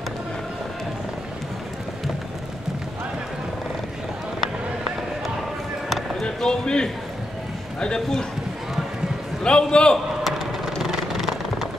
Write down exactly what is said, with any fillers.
Haydi Tommy. Haydi push. Bravo.